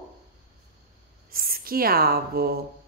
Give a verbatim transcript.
schiavo,